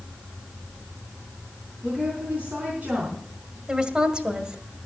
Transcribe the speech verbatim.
Look out for the side jump. The response was,